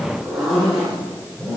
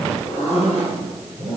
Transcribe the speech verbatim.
(no speech)